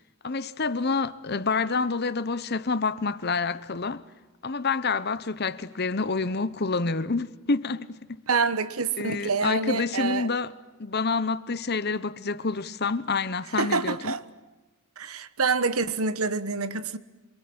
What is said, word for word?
Ama işte buna e, bardağın dolu ya da boş tarafına bakmakla alakalı. Ama ben galiba Türk erkeklerine oyumu kullanıyorum. Yani Ben de kesinlikle e, yani arkadaşımın e, da bana anlattığı şeylere bakacak olursam aynen sen ne diyordun? ben de kesinlikle dediğine katılıyorum.